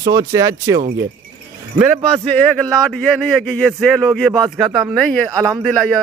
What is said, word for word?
सोच से अच्छे होंगे। मेरे पास एक लाट ये नहीं है कि ये सेल होगी बस खत्म नहीं है, अल्हम्दुलिल्लाह।